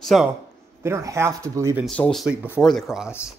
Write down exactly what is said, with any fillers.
So they don't have to believe in soul sleep before the cross.